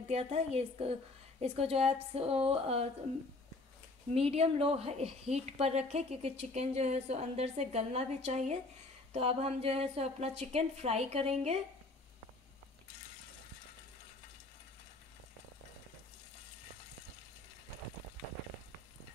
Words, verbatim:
दिया था। ये इसको इसको जो है सो मीडियम लो हीट पर रखें क्योंकि चिकन जो है सो अंदर से गलना भी चाहिए। तो अब हम जो है सो अपना चिकन फ्राई करेंगे।